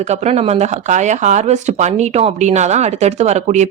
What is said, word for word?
அதுக்கப்புறம் நம்ம அந்த காயை ஹார்வெஸ்ட் பண்ணிட்டோம் அப்படின்னா தான் அடுத்தடுத்து வரக்கூடிய